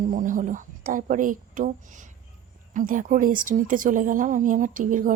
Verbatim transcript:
মনে হলো। তারপরে একটু দেখো রেস্ট নিতে চলে গেলাম আমি আমার টিভির ঘর